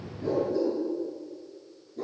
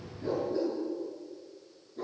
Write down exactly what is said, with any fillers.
(no speech)